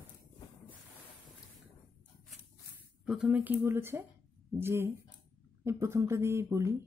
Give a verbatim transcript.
প্রথমে কি বলেছে যে এই প্রথমটা দিয়েই বলি